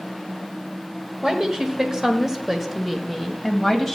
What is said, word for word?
Why did she fix on this place to meet me, and why does